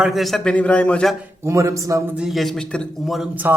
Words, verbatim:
Arkadaşlar ben İbrahim Hoca. Umarım sınavınız iyi geçmiştir. Umarım